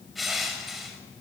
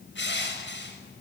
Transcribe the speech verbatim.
(no speech)